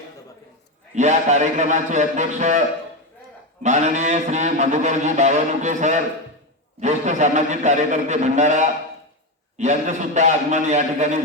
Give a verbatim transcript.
या कार्यक्रमाचे अध्यक्ष माननीय श्री मधुकरजी बावनुके सर, ज्येष्ठ सामाजिक कार्यकर्ते भंडारा यांचं सुद्धा आगमन या ठिकाणी